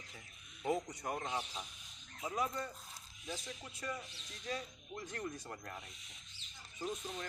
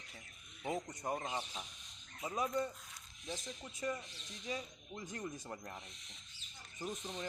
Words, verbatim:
हो कुछ और रहा था। मतलब जैसे कुछ चीज़ें उलझी उलझी समझ में आ रही थी। शुरू शुरू में